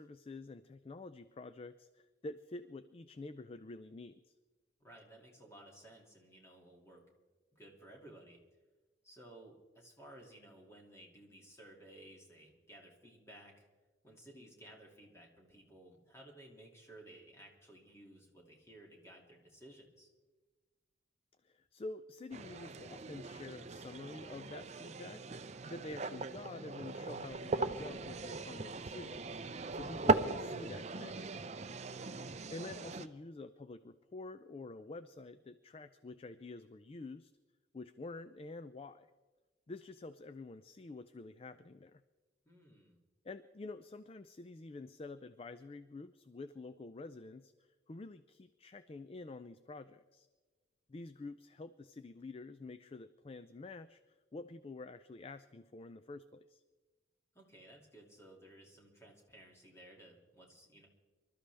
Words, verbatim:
services and technology projects that fit what each neighborhood really needs. Right, that makes a lot of sense and, you know, will work good for everybody. So, as far as, you know, when they do these surveys, they gather feedback. When cities gather feedback from people, how do they make sure they actually use what they hear to guide their decisions? So, city leaders often share a summary of that feedback that they actually got and then show how it lines up with their decisions. So people can see that connection. They might also use a public report or a website that tracks which ideas were used, which weren't, and why. This just helps everyone see what's really happening there. Hmm. And, you know, sometimes cities even set up advisory groups with local residents who really keep checking in on these projects. These groups help the city leaders make sure that plans match what people were actually asking for in the first place. Okay, that's good. So there is some transparency there to what's, you know,